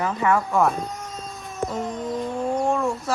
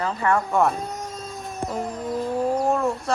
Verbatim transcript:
รองเท้าก่อนโอ้ลูก